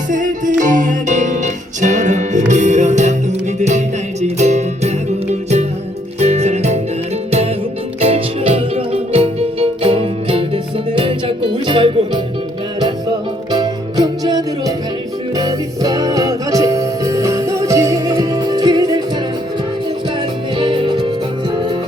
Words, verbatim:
이야기처럼 그러나 우리들 알지도 못하고 울지만 사랑은 아름다운 꿈들처럼 어, 그대 손을 잡고 울지 말고 나는 알아서 궁전으로 갈 수도 있어. 같이 난 오직 그댈 사랑하는 삶에